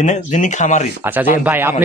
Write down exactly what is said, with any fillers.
যিনি খামারি। আচ্ছা যে ভাই আপনি